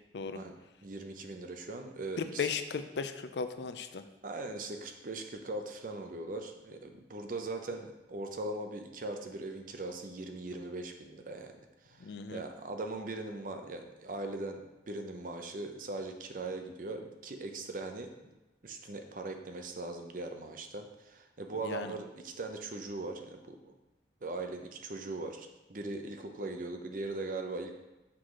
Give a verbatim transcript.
Doğru. Yani yirmi iki bin lira şu an. Ee, kırk beş kırk beş kırk altı falan işte. Aynen işte kırk beş kırk altı falan oluyorlar. Ee, Burada zaten ortalama bir iki artı bir evin kirası yirmi yirmi beş bin lira yani. Hı hı. Yani adamın birinin ma yani aileden birinin maaşı sadece kiraya gidiyor ki ekstra hani üstüne para eklemesi lazım diğer maaştan. E bu Yani adamların iki tane çocuğu var. Yani bu ailenin iki çocuğu var. Biri ilkokula gidiyordu, diğeri de galiba ilk